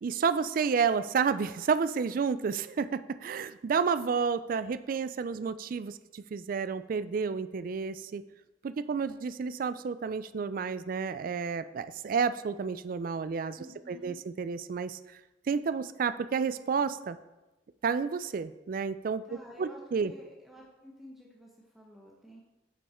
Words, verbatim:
E só você e ela, sabe, só vocês juntas, dá uma volta, repensa nos motivos que te fizeram perder o interesse, porque como eu disse, eles são absolutamente normais, né, eh, é absolutamente normal, aliás, você perder esse interesse, mas tenta buscar, porque a resposta tá em você, né, então por Tá, eu por acho quê? que eu acho que entendi o que você falou. Tem